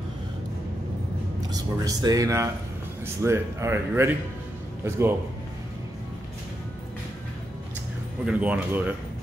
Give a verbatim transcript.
That's where we're staying at. It's lit. All right, you ready? Let's go. We're gonna go on a little